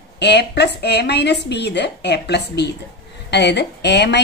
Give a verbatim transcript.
A plus A minus B ഇത് A plus B ഇത്. അതായത് എ